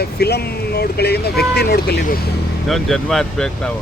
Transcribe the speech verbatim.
Film ನೋಡ್ಕೊಳ್ಳಿಗಿಂತ ವ್ಯಕ್ತಿ ನೋಡ್ಕೊಳ್ಳಿಬೇಕು. ಜನ್ಮ ಹತ್ಬೇಕು ನಾವು.